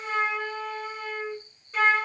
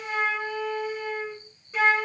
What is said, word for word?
(no speech)